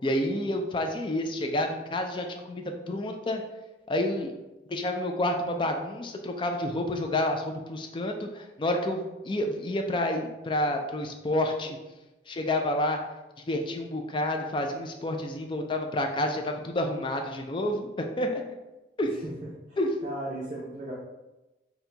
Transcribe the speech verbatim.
E aí eu fazia isso, chegava em casa, já tinha comida pronta, aí eu deixava meu quarto uma bagunça, trocava de roupa, jogava as roupas pros cantos. Na hora que eu ia, ia para o esporte, chegava lá, divertia um bocado, fazia um esportezinho, voltava para casa, já estava tudo arrumado de novo. Cara, isso é muito legal.